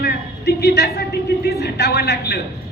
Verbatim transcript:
तिकिटासाठी किती झटावं लागलं.